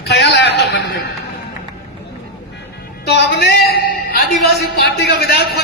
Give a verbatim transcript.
ख्याल आया था मन में। तो हमने आदिवासी पार्टी का विधायक